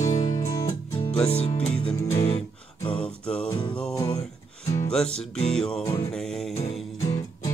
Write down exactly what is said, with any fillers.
Blessed be the name of the Lord. Blessed be your name.